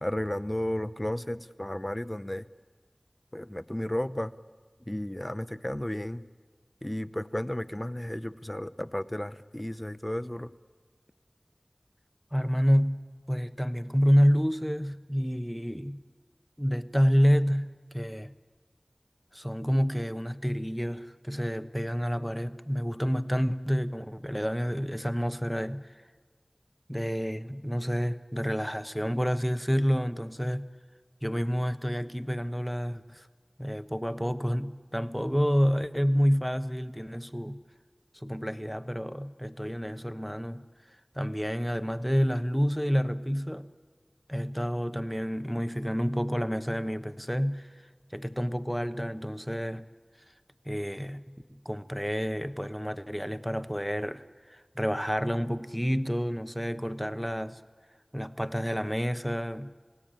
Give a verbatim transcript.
arreglando los closets, los armarios donde pues meto mi ropa y ya me está quedando bien. Y pues cuéntame, ¿qué más les he hecho? Pues a- aparte de las risas y todo eso, bro. Ah, hermano, pues también compré unas luces y de estas L E D que son como que unas tirillas que se pegan a la pared. Me gustan bastante, como que le dan e- esa atmósfera de, de, no sé, de relajación, por así decirlo. Entonces, yo mismo estoy aquí pegándolas eh, poco a poco. Tampoco es muy fácil, tiene su, su complejidad, pero estoy en eso, hermano. También, además de las luces y la repisa, he estado también modificando un poco la mesa de mi P C, ya que está un poco alta, entonces eh, compré pues los materiales para poder rebajarla un poquito, no sé, cortar las, las patas de la mesa